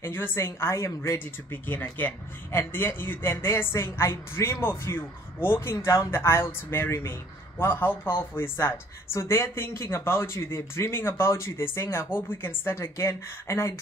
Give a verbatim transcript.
and you're saying, I am ready to begin again. And they're, you, and they're saying, I dream of you walking down the aisle to marry me. Wow, how powerful is that? So they're thinking about you, they're dreaming about you, they're saying, I hope we can start again. And I